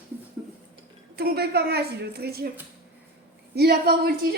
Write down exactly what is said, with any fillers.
Tombez pas mal, j'ai le truc. Il a pas voltigé.